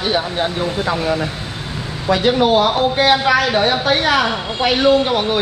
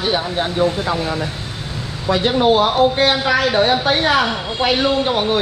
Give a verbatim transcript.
Bây giờ anh giờ anh vô cái trong này. Quầy chân nùa, ok anh trai, đợi em tí nha. Quay luôn cho mọi người.